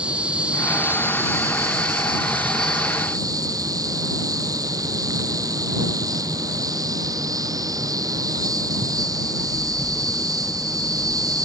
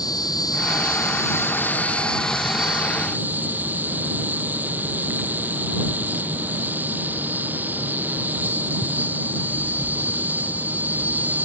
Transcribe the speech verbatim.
(no speech)